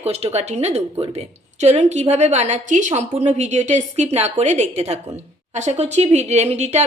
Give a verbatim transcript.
কোষ্ঠকাঠিন্য দূর করবে। চলুন কিভাবে বানাচ্ছি সম্পূর্ণ ভিডিওটা স্কিপ না করে দেখতে থাকুন। আশা করছি রেমেডিটা